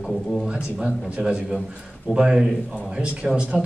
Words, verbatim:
거고 하지만 제가 지금 모바일 어, 헬스케어 스타트